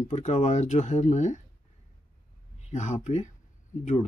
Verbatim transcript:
ऊपर का वायर जो है मैं यहाँ पे जोड़